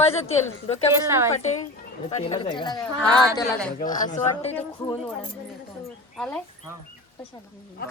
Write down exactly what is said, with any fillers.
माझं तेल डोक्यावर लावायचे हा त्याला असं वाटतं खून आलाय कशाला